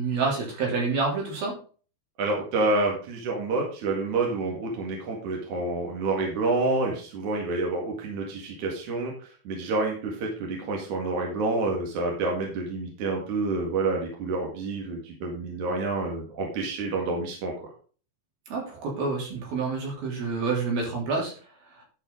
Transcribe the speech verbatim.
Ah, c'est le truc avec la lumière bleue, tout ça? Alors, tu as plusieurs modes. Tu as le mode où, en gros, ton écran peut être en noir et blanc et souvent, il va y avoir aucune notification. Mais déjà, rien que le fait que l'écran il soit en noir et blanc, heu, ça va permettre de limiter un peu, heu, voilà, les couleurs vives qui peuvent, mine de rien, heu, empêcher l'endormissement, quoi. Ah, pourquoi pas, ouais, c'est une première mesure que je ouais, je vais mettre en place.